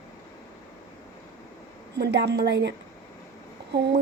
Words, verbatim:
มันดำอะไรเนี่ยห้องมื